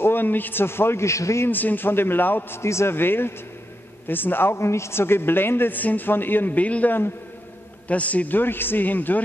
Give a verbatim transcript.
Ohren nicht so voll geschrien sind von dem Laut dieser Welt, dessen Augen nicht so geblendet sind von ihren Bildern, dass sie durch sie hindurch